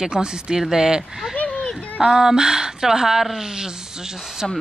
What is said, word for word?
que consistir de um, trabajar